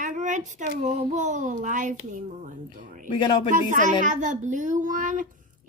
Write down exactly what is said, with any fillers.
Remember, it's the Robo Alive name on Dory. We're gonna open these and I then... I have a blue one